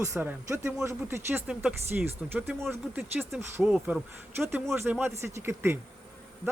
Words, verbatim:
слюсарем, чого ти можеш бути чистим таксістом, чого ти можеш бути чистим шофером, чого ти можеш займатися тільки тим.